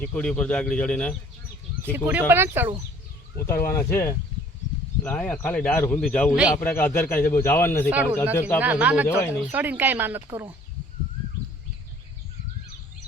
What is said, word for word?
ચીકુડી ઉપર આગળ ચડીને ચીકુડી ઉપર જ ચડવું ઉતારવાના છે એટલે અહીંયા ખાલી ડાર સુધી જવું છે આપણે કે અધર કાંઈ બહુ જવાનું નથી કારણ કે અધર તો આપણે જવાય નહીં ચડીને કાંઈ મહેનત કરું